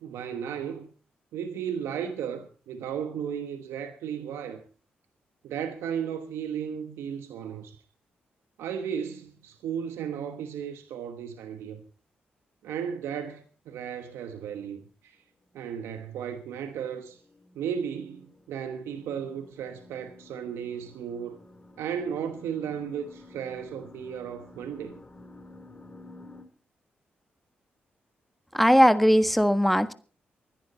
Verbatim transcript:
By night, we feel lighter without knowing exactly why. That kind of feeling feels honest. I wish schools and offices taught this idea and that rest has value and that quite matters. Maybe then people would respect Sundays more and not fill them with stress or fear of Monday. I agree so much.